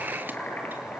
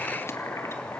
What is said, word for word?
(no speech)